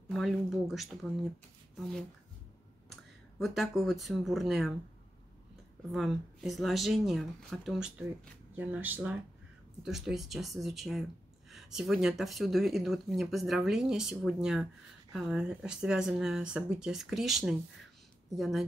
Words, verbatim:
молю Бога, чтобы он мне помог. Вот такое вот сумбурное вам изложение о том, что я нашла, то, что я сейчас изучаю. Сегодня отовсюду идут мне поздравления. Сегодня э, связано событие с Кришной. Я надеюсь,